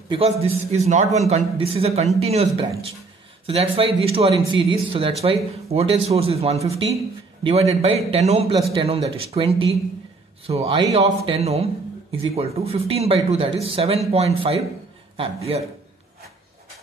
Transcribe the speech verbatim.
because this is not one, this is a continuous branch. So that's why these two are in series. So that's why voltage source is one fifty divided by ten ohm plus ten ohm, that is twenty. So I of ten ohm is equal to fifteen by two, that is seven point five ampere.